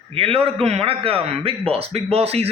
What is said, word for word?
எல்லோருக்கும் வணக்கம். Big pass big pass